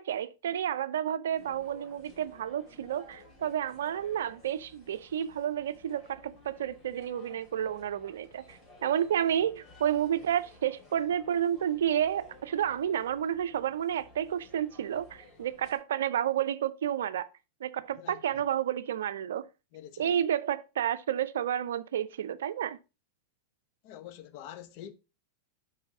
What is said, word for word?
ক্যারেক্টারই আলাদাভাবে বাহুবলী মুভিতে ভালো ছিল। তবে আমার না বেশ বেশি ভালো লেগেছিল কাটাপ্পা চরিত্রে যিনি অভিনয় করলো ওনার অভিনয়টা। এমনকি আমি ওই মুভিটার শেষ পর্যায়ে পর্যন্ত গিয়ে, শুধু আমি না, আমার মনে হয় সবার মনে একটাই কোশ্চেন ছিল যে কাটাপ্পা নে বাহুবলীকে কিউ মারা, মানে কাটাপ্পা কেন বাহুবলীকে মারলো। মেরেছে। এই ব্যাপারটা আসলে সবার মধ্যেই ছিল, তাই না? হ্যাঁ, অবশ্যই। দেখো, আর সেই